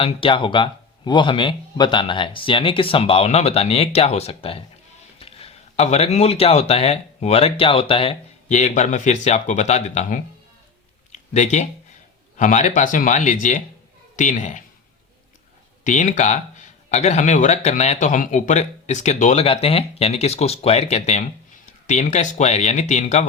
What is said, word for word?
अंक क्या होगा वो हमें बताना है, यानी कि संभावना बतानी है क्या हो सकता है। अब वर्गमूल क्या होता है, वर्ग क्या होता है, ये एक बार मैं फिर से आपको बता देता हूँ। देखिए हमारे पास में मान लीजिए तीन है, तीन का अगर हमें वर्ग करना है तो हम ऊपर इसके दो लगाते हैं, यानी कि इसको स्क्वायर कहते हैं हम। तीन का स्क्वायर यानी तीन का